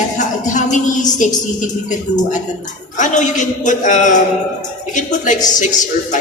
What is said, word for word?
How, how many sticks do you think we could do at a time? I know you can put um, you can put like six or five.